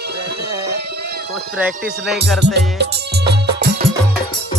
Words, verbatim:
कुछ प्रैक्टिस नहीं करते ये।